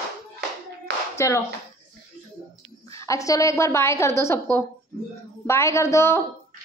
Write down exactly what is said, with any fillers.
चलो अच्छा चलो एक बार बाय कर दो सबको, बाय कर दो।